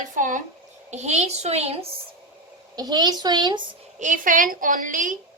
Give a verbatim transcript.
form he swims he swims if and only